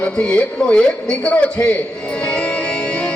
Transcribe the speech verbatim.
નથી, એકનો એક દીકરો છે.